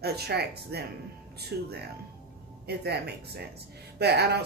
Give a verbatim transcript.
attracts them to them, if that makes sense. But I don't